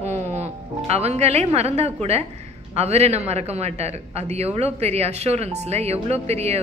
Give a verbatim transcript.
அவங்களே மறந்தா கூட அவர் என்ன மறக்க மாட்டார். அது எவ்வளோ பெரிய அஷூரன்ஸில், எவ்வளோ பெரிய